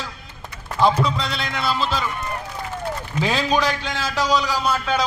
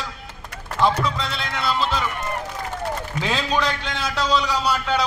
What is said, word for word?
అప్పుడు ప్రజలైనా నమ్ముతారు. మేము కూడా ఇట్లనే అడ్డగోలుగా మాట్లాడ